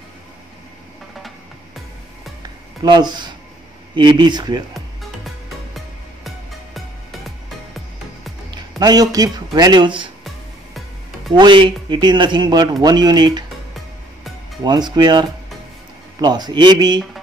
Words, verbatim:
plus A B square. Now you keep values. O A, it is nothing but one unit, one square, plus A B,